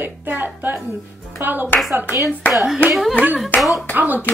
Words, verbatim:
Click that button. Follow us on Insta. If you don't, I'm gonna